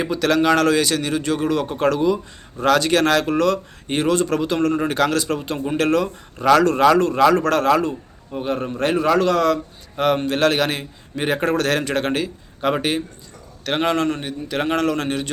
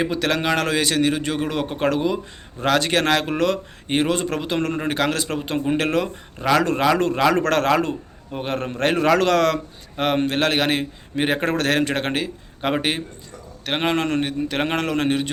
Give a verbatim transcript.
రేపు తెలంగాణలో వేసే నిరుద్యోగుడు ఒక్కొక్క అడుగు. రాజకీయ నాయకుల్లో ఈరోజు ప్రభుత్వంలో ఉన్నటువంటి కాంగ్రెస్ ప్రభుత్వం గుండెల్లో రాళ్ళు రాళ్ళు రాళ్ళు పడ రాళ్ళు ఒక రైలు రాళ్ళుగా వెళ్ళాలి, కానీ మీరు ఎక్కడ కూడా ధైర్యం చెడకండి. కాబట్టి తెలంగాణలో తెలంగాణలో ఉన్న నిరుద్యోగ